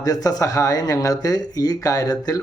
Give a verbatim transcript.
മധ്യസ്ഥ സഹായം ഞങ്ങൾക്ക് ഈ കാര്യത്തിൽ